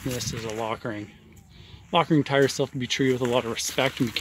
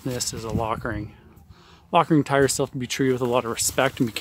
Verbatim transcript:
This is a lock ring. Lock ring tires still have to be treated with a lot of respect and be